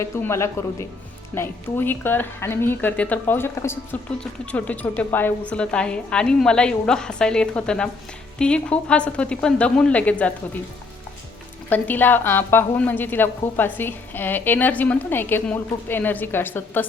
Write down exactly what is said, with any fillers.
तू मला करू दे, नाही तूही कर आणि मीही करते. तर पाहू शकता कसे चुटू चुटू छोटे छोटे पाय उचलत आहे. आणि मला एवढं हसायला येत होतं ना, तीही खूप हसत होती पण दमून लगेच जात होती. पण तिला पाहून म्हणजे तिला खूप अशी एनर्जी म्हणतो ना, एक एक मूल खूप एनर्जिक असतं तसं